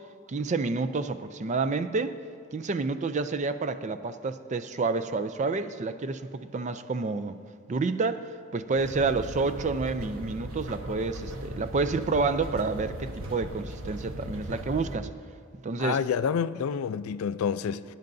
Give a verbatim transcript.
quince minutos aproximadamente. quince minutos ya sería para que la pasta esté suave, suave, suave. Si la quieres un poquito más como durita, pues puede ser a los ocho o nueve minutos la puedes, este, la puedes ir probando para ver qué tipo de consistencia también es la que buscas. Entonces, ah, ya, dame, dame un momentito entonces.